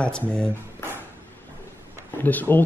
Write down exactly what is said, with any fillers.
Man, this old